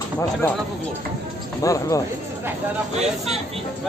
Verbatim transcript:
مرحبا مرحبا.